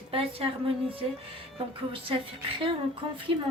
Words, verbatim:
pas harmonisé, donc ça fait créer un conflit.